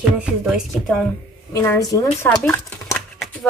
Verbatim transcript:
Aqui nesses dois que estão menorzinhos, sabe?